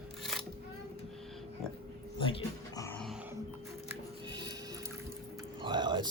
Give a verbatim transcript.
Yep, thank you. Wow, it's